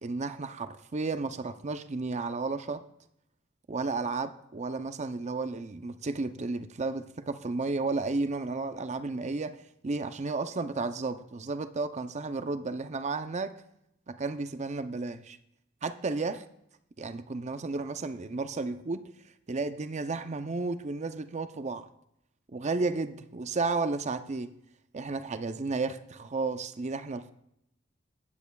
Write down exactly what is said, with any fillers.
ان احنا حرفيا ما صرفناش جنيه على ولا شط ولا العاب، ولا مثلا اللي هو الموتوسيكل بت- اللي بتلا- بتتركب في الميه، ولا اي نوع من انواع الالعاب المائيه. ليه؟ عشان هي اصلا بتاع الظابط، والظابط ده هو كان صاحب الرتبه اللي احنا معاها هناك، فكان بيسيبها لنا ببلاش. حتى اليخت، يعني كنا مثلا نروح مثلا مرسى اليخوت، تلاقي الدنيا زحمه موت والناس بتموت في بعض وغاليه جدا، وساعه ولا ساعتين. احنا اتحجز لنا يخت خاص لينا احنا.